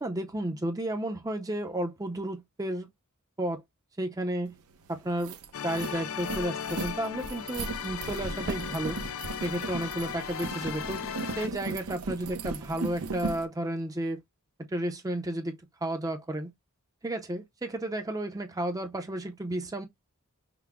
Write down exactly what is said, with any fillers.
না দেখুন, যদি এমন হয় যে অল্প দূরত্বের পথ, সেইখানে আপনার গাড়ি ড্রাইভ করে চলে আসতে পারবেন, তাহলে কিন্তু উম চলে আসাটাই ভালো। সেক্ষেত্রে অনেকগুলো টাকা বেঁচে যাবে। তো সেই জায়গাটা আপনার যদি একটা ভালো একটা ধরেন যে একটা রেস্টুরেন্টে যদি একটু খাওয়া-দাওয়া করেন, ঠিক আছে? সেক্ষেত্রে দেখা গেল ওইখানে খাওয়া-দাওয়ার পাশাপাশি একটু বিশ্রাম